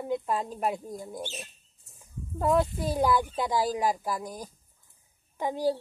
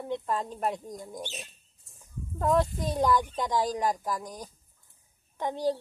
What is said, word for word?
में पानी बढ़ गई है मेरे, बहुत सी इलाज कराई लड़का ने, तभी